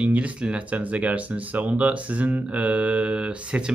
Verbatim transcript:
ingilis dili nəticənizdə gəlirsinizsə, onda sizin e, seçim